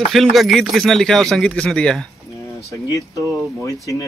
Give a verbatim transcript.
Film का गीत किसने लिखा है और संगीत किसने दिया है? संगीत तो मोहित सिंह ने